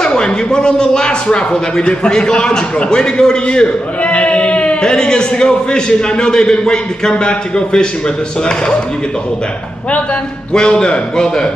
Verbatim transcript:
One. You won on the last raffle that we did for Ecological. Way to go to you. Yay. Penny gets to go fishing. I know they've been waiting to come back to go fishing with us, so that's awesome. You get to hold that. Well done. Well done. Well done.